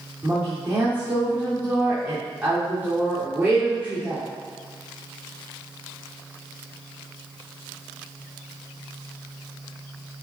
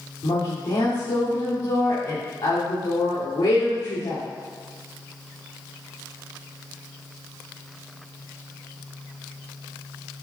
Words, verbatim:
Monkey danced over to the door and out of the door, away to the treetop.